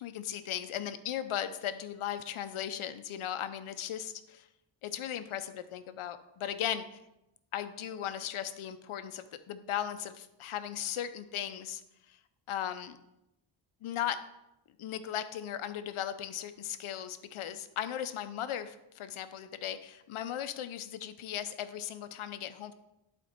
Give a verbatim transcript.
We can see things, and then earbuds that do live translations, you know, I mean, it's just it's really impressive to think about. But again, I do wanna stress the importance of the the balance of having certain things, um, not neglecting or underdeveloping certain skills because I noticed my mother, f for example, the other day, my mother still uses the G P S every single time to get home